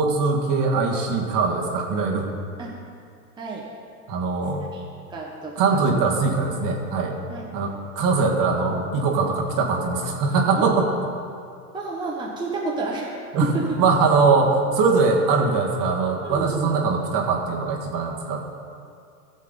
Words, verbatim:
交通系 アイシー カードですか、いわゆる。あ、はい。あの、スイカと関東で言ったらスイカですね。はい。はい。あの、関西だったら、あの、イコカとかピタパって言うんですけど。あのまあまあまあ、聞いたことある。まあ、あの、それぞれあるみたいですが、あの、私その中のピタパっていうのが一番使っ